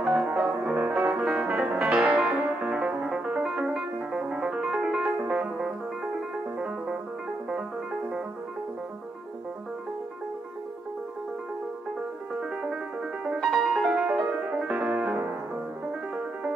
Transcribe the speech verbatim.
(no speech)